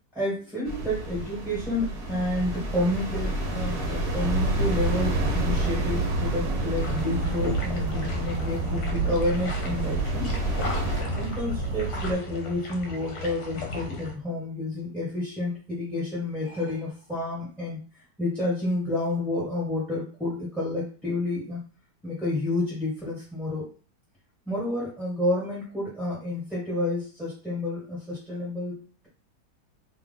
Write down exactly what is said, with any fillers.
I feel that education and the community, uh, community level initiatives could like improve like inclusive awareness in elections. Simple steps like reducing water wastage at home, using efficient irrigation method in a farm, and recharging groundwater could collectively uh, make a huge difference. More Moreover, a government could uh, incentivize sustainable, uh, sustainable